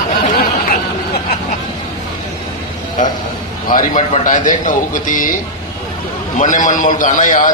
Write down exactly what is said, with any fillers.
भारी मटमटाए देख ना वो गति मने मन मोल गाना याद